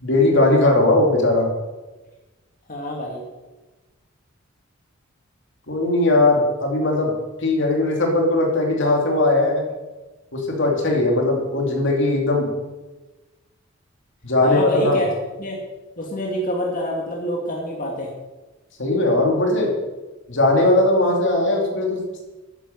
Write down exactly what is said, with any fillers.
Daily गाली खा रहा होगा वो बेचारा। हाँ भाई। कोई नहीं यार, अभी मतलब ठीक है, लेकिन ऋषभ पंत को लगता है कि जहां से वो आया है उससे तो अच्छा ही है, मतलब वो जिंदगी एकदम जाने हाँ भाई, वाला। कैसे उसने उसने रिकवर करा, मतलब लोग कर नहीं पाते। सही में, और ऊपर से जाने वाला तो वहां से आया है उसमें तो